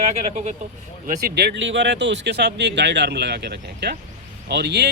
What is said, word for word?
लगा के रखोगे तो वैसे डेड लीवर है तो उसके साथ भी एक गाइड आर्म लगा के रखें क्या। और ये